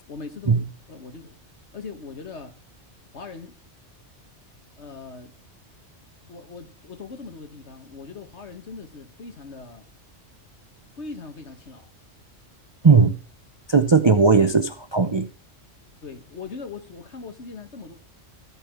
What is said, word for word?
我每次都呃我就，而且我觉得华人，呃，我我我走过这么多的地方，我觉得华人真的是非常的非常非常勤劳。嗯，这这点我也是同意。对，我觉得我我看过世界上这么多